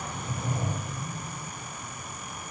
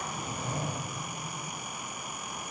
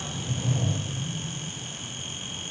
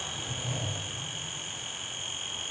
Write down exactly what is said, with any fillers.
(no speech)